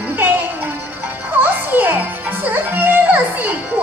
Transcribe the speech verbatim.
给可惜此女儿媳妇